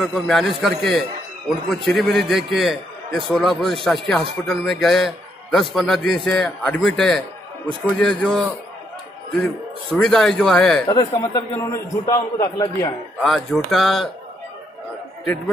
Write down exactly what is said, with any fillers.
को मैनेज करके उनको चिरी मिरी दे के ये सोलापुर शासकीय हॉस्पिटल में गए, दस पंद्रह दिन से एडमिट है। उसको ये जो जो सुविधाएं जो है, इसका मतलब कि उन्होंने झूठा उनको दाखिला दिया है, हाँ झूठा ट्रीटमेंट